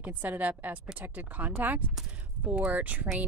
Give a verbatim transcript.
I can set it up as protected contact for training